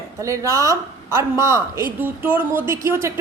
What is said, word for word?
তাহলে রাম আর মা এই দুটোর মধ্যে কি হচ্ছে